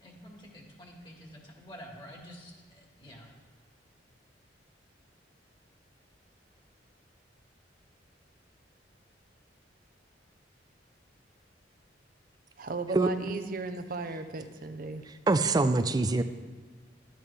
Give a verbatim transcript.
it can take like twenty pages at a time, whatever, I just, yeah. Hell of a lot easier in the fire pit, Cindy. Oh, so much easier.